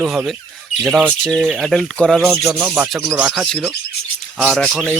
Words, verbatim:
হবে, যেটা হচ্ছে অ্যাডাল্ট করানোর জন্য বাচ্চাগুলো রাখা ছিল। আর এখন এই